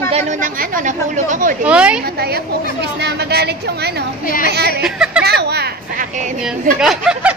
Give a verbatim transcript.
Ganun ng ano, nahulog ako, di matay ako. Imbis na magalit yung ano, yung may-ari, nawa sa akin.